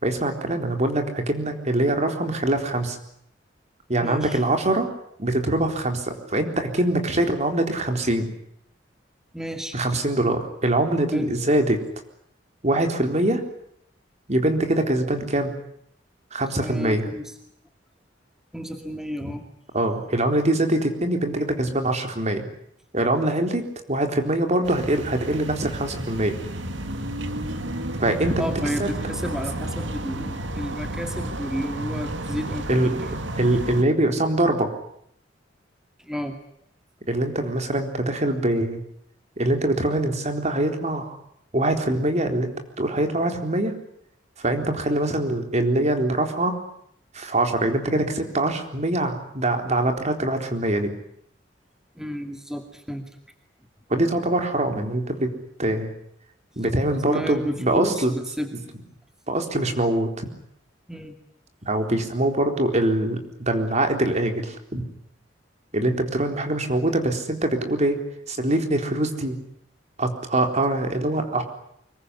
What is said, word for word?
فاسمع الكلام، انا بقول لك اكنك اللي هي الرقم خليها في خمسة. يعني عندك ماشي. العشرة بتضربها في خمسة، فانت اكنك شايل العملة دي في خمسين. في ماشي. خمسين دولار العملة دي حلو. زادت واحد في المية، يبقى انت كده كسبان كام؟ خمسة في آه المية خمس خمسة في المية اه. اه العملة دي زادت اتنين، يبقى انت كده كسبان عشرة في المية. العملة قلت واحد في المية برضه، هتقل هتقل نفس الخمسة في المية. فانت اه فهي بتكسب. بتتحسب على حسب ال- المكاسب واللي هو تزيد أو تقل. ال- ال- اللي هي بيقسم ضربة. اه. اللي انت مثلا انت داخل ب اللي انت بتراهن السهم ده هيطلع واحد في المية، اللي انت بتقول هيطلع واحد في المية. فانت مخلي مثلا اللي هي الرافعة في عشرة، يبقى انت كده كسبت عشرة في المية. ده, ده على طريقة الواحد في المية دي. أمم، بالظبط فهمتك. ودي تعتبر حرام ان انت بت بتعمل برضه ب- بفلوس بأصل بتسيب. بأصل مش موجود. أمم. أو بيسموه برضه ال... ده العائد الآجل. اللي انت بتراهن بحاجة مش موجودة، بس انت بتقول ايه، سلفني الفلوس دي. أط... أ... أ... اللي هو أ...